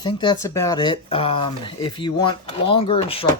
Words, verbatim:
I think that's about it. Um, if you want longer instructions,